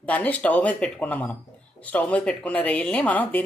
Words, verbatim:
దాన్ని స్టవ్ మీద పెట్టుకున్నాం. మనం స్టవ్ మీద పెట్టుకున్న రొయ్యల్ని మనం దీని